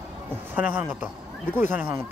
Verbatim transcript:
어, 사냥하는 것 같다. 물고기 사냥하는 것 같다.